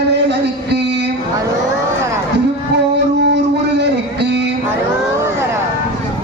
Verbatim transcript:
திருப்போரூர் முருகனுக்கு